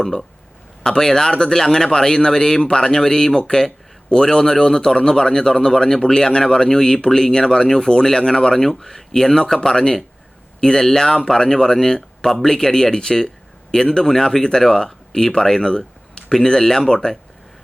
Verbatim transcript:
ഉണ്ടോ? അപ്പോൾ യഥാർത്ഥത്തിൽ അങ്ങനെ പറയുന്നവരെയും പറഞ്ഞവരെയും ഒക്കെ ഓരോന്നോരോന്ന് തുറന്ന് പറഞ്ഞ് തുറന്ന് പറഞ്ഞ് പുള്ളി അങ്ങനെ പറഞ്ഞു, ഈ പുള്ളി ഇങ്ങനെ പറഞ്ഞു, ഫോണിൽ അങ്ങനെ പറഞ്ഞു എന്നൊക്കെ പറഞ്ഞ് ഇതെല്ലാം പറഞ്ഞു പറഞ്ഞ് പബ്ലിക് അടി അടിച്ച് എന്ത് മുനാഫിക്ക് തരവാ ഈ പറയുന്നത്? പിന്നെ ഇതെല്ലാം പോട്ടെ,